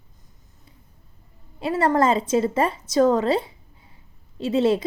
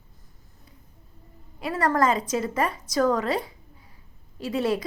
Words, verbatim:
ഇനി നമ്മൾ അരച്ചെടുത്ത ചോറ് ഇതിലേക്ക്